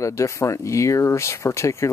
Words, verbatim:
Different years particularly.